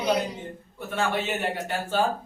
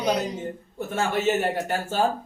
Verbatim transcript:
करेंगे, उतना होइए जाएगा, टेंशन